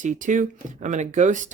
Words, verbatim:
C two. I'm going to ghost